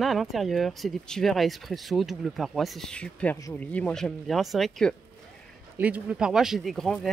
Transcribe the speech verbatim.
à l'intérieur. C'est des petits verres à espresso, double paroi, c'est super joli. Moi j'aime bien. C'est vrai que les doubles parois, j'ai des grands verres.